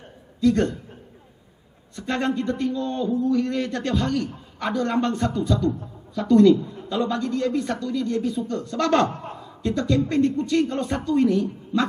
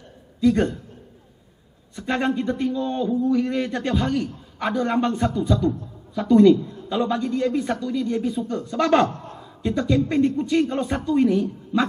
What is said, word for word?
Tiga. Sekarang kita tengok huru hira tiap-tiap hari ada lambang satu, satu. Satu ini. Kalau bagi D A B satu ini D A B suka. Sebab apa? Kita kempen di Kuching kalau satu ini